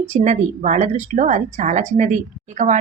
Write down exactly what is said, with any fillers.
చిన్నది, వాళ్ళ దృష్టిలో అది చాలా చిన్నది. ఇక